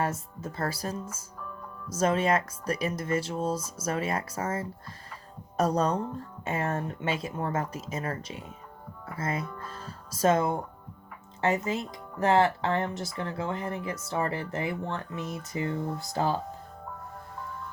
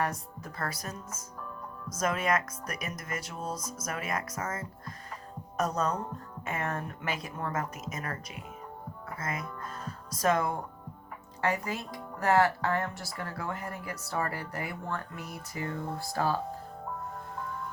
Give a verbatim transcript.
as the person's zodiac, the individual's zodiac sign alone, and make it more about the energy. Okay, so I think that I am just going to go ahead and get started. They want me to stop